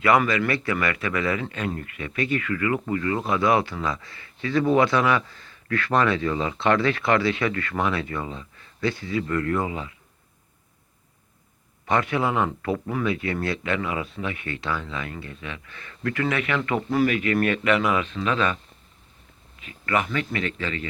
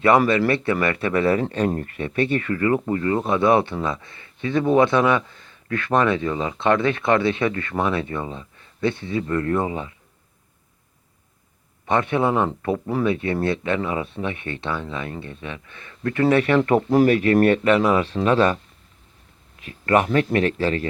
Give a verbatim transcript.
Can vermek de mertebelerin en yükseği. Peki şuculuk buculuk adı altında sizi bu vatana düşman ediyorlar. Kardeş kardeşe düşman ediyorlar. Ve sizi bölüyorlar. Parçalanan toplum ve cemiyetlerin arasında şeytan lain gezer. Bütünleşen toplum ve cemiyetlerin arasında da rahmet melekleri gezer.